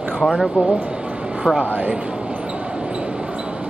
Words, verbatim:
Carnival Pride.